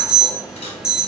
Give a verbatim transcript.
(no speech)